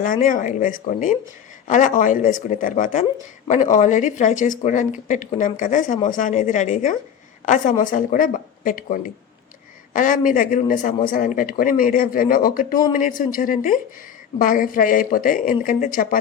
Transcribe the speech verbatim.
అలానే ఆయిల్ వేసుకోండి. అలా ఆయిల్ వేసుకున్న తర్వాత మనం ఆల్రెడీ ఫ్రై చేసుకోవడానికి పెట్టుకున్నాం కదా సమోసా అనేది రెడీగా, ఆ సమోసాలు కూడా పెట్టుకోండి. అలా మీ దగ్గర ఉన్న సమోసాలను పెట్టుకొని మీడియం ఫ్లేమ్లో ఒక టూ మినిట్స్ ఉంచారంటే బాగా ఫ్రై అయిపోతాయి. ఎందుకంటే చపాతీ